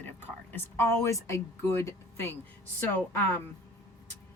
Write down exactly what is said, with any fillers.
card. It's always a good thing. So, um,